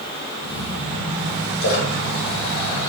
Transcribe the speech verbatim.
(no speech)